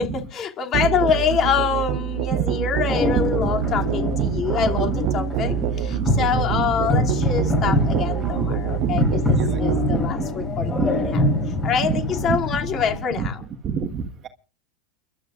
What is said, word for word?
But by the way, um, Yazir, I really love talking to you. I love the topic. So, uh, let's just stop again tomorrow, okay? Because this is the last recording we're gonna have. All right, thank you so much. Bye for now.